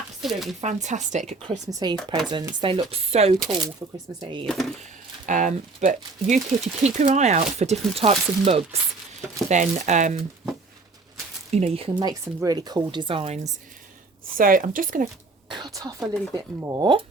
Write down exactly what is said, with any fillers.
absolutely fantastic Christmas Eve presents. They look so cool for Christmas Eve. Um, but you, if you keep your eye out for different types of mugs, then, um, you know, you can make some really cool designs. So I'm just going to cut off a little bit more.